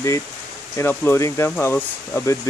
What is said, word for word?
late in uploading them. I was a bit busy.